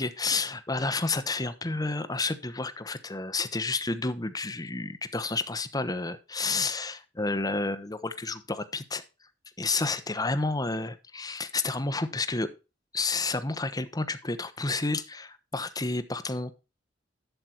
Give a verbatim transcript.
OK. Bah, à la fin, ça te fait un peu, heu, un choc de voir qu'en fait, heu, c'était juste le double du du personnage principal, heu heu, le le rôle que joue Brad Pitt et ça, c'était vraiment, heu, c'était vraiment fou parce que ça montre à quel point tu peux être poussé par tes par ton